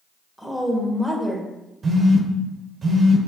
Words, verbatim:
Oh, mother.